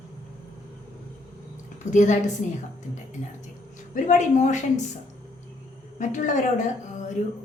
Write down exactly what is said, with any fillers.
പുതിയതായിട്ട് സ്നേഹത്തിൻ്റെ എനർജി, ഒരുപാട് ഇമോഷൻസ്, മറ്റുള്ളവരോട് ഒരു